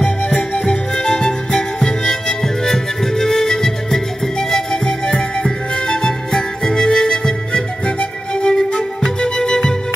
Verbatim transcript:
(no speech)